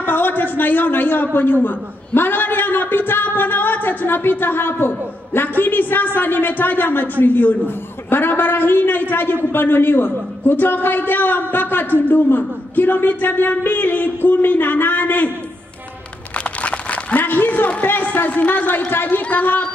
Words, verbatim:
hapa wote tunaiona hiyo hapo nyuma. Malori yanapita hapo na wote tunapita hapo. Lakini sasa nimetaja matrilioni. Barabara hii inahitaji kupanuliwa kutoka Igawa mpaka Tunduma, kilomita mia mbili kumi na nane. Na hizo pesa zinazohitajika hapa